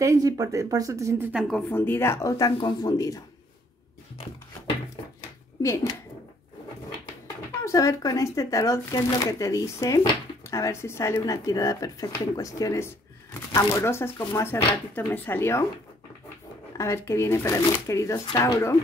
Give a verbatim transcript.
tenso y por, por eso te sientes tan confundida o tan confundido. Bien, vamos a ver con este tarot qué es lo que te dice. A ver si sale una tirada perfecta en cuestiones amorosas como hace ratito me salió. A ver qué viene para mis queridos Tauro.